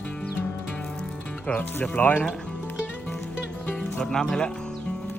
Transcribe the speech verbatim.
ก็เรียบร้อยนะฮะรดน้ำให้แล้ว